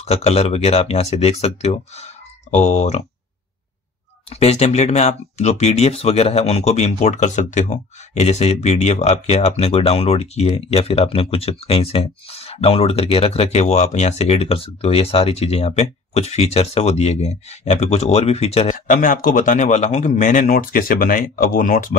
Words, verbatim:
का कलर वगैरह आप यहाँ से देख सकते हो। और पेज टेम्पलेट में आप जो पीडीएफ्स वगैरह है उनको भी इंपोर्ट कर सकते हो। ये जैसे पीडीएफ आपके आपने कोई डाउनलोड किए या फिर आपने कुछ कहीं से डाउनलोड करके रख रखे, वो आप यहाँ से ऐड कर सकते हो। ये सारी चीजें यहाँ पे कुछ फीचर्स है वो दिए गए हैं। यहाँ पे कुछ और भी फीचर है। अब मैं आपको बताने वाला हूँ कि मैंने नोट्स कैसे बनाए। अब वो नोट्स